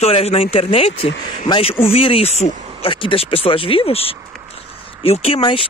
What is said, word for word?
histórias na internet, mas ouvir isso aqui das pessoas vivas? E o que mais